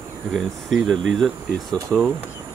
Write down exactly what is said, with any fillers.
You can see the lizard is also